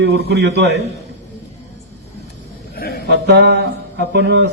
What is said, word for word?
उरकून घेतो आहे. आता आपण